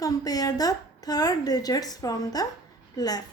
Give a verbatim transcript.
compare the third digits from the left.